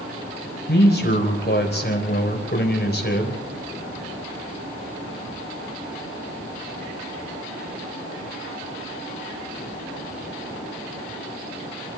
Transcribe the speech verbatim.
"Me, sir," replied Sam Weller, putting in his head.